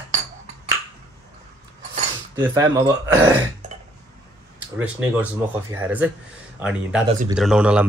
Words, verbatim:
त्यो फ्याम अब रेस्ट नै गर्छु म कफी खाएर चाहिँ। अनि दादा चाहिँ भित्र नुहाउनलाई